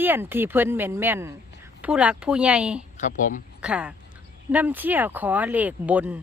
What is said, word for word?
เตี้ยนที่เพิ่นแม่นแม่นผู้รักผู้ใหญ่ครับผมค่ะน้ำเชี่ยขอเลขบน